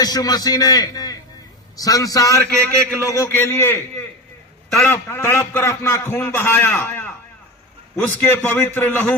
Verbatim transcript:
यीशु मसीह ने संसार के एक एक लोगों के लिए तड़प तड़प कर अपना खून बहाया, उसके पवित्र लहू